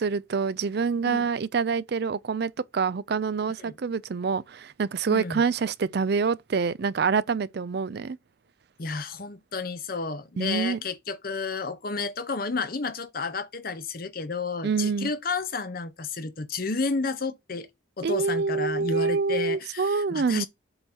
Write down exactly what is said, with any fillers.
すると自分うん。がいただいてるお米とか他の農うん。作物もなんかすごいうん。感謝して食べようってなんか改めて思うね。いや、本当にそう。で、ね。結局、お米とかも今、今ちょっと上がってたりするけど、時うん。給換算なんかするとじゅうえんだぞっておえ父さんから言われて、ー、そうなん私、